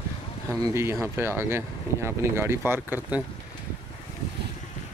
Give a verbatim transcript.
हम भी यहाँ पे आ गए। यहाँ अपनी गाड़ी पार्क करते हैं।